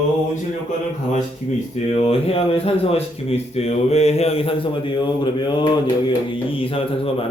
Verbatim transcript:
어, 온실 효과를 강화시키고 있어요. 해양을 산성화시키고 있어요. 왜 해양이 산성화돼요? 그러면 여기 여기 이 이산화탄소가 많아.